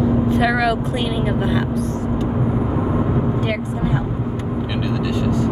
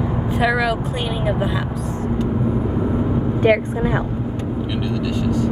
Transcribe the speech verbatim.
thorough cleaning of the house. Derek's gonna help. And do the dishes.